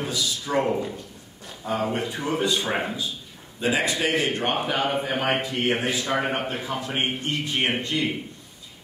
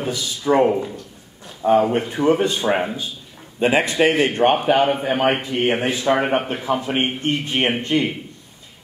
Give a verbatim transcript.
a stroll uh, with two of his friends. The next day they dropped out of M I T and they started up the company E G and G.